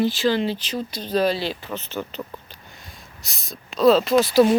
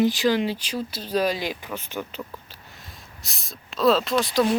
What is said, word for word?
Нічого не чути взагалі, просто так от. Просто